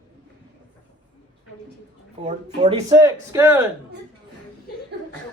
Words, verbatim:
forty-six, good.